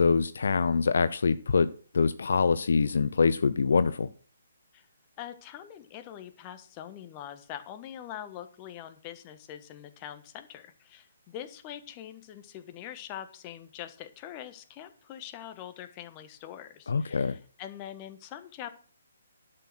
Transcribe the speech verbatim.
those towns actually put those policies in place would be wonderful. A town in Italy passed zoning laws that only allow locally owned businesses in the town center. This way, chains and souvenir shops aimed just at tourists can't push out older family stores. Okay. And then in some